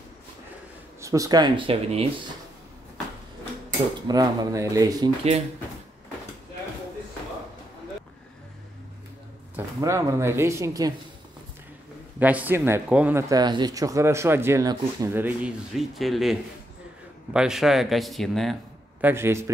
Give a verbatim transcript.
Спускаемся вниз. Тут мраморные лесенки. Так, мраморные лесенки. Гостиная комната. Здесь что хорошо, отдельная кухня, дорогие жители. Большая гостиная. Также есть